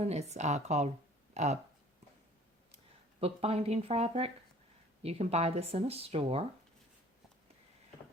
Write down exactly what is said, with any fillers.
It's uh, called uh, bookbinding fabric. You can buy this in a store.